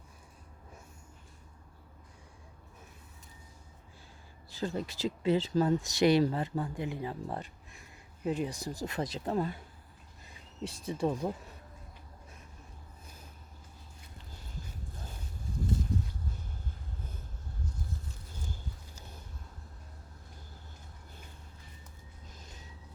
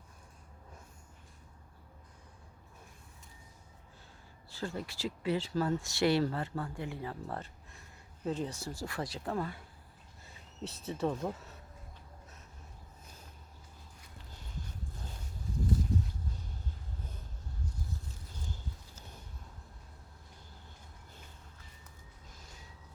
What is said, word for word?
Şurada küçük bir şeyim var, mandalinam var. Görüyorsunuz ufacık ama üstü dolu.